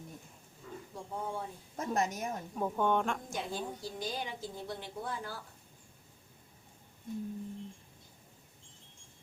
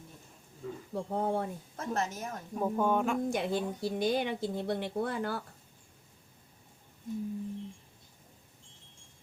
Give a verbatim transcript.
บ่พอบ่นี่ปั้นบาเดียวบ่พอเนาะอยากเห็นกินเด้เรากินให้เบิ่งในกูว่าเนาะอืม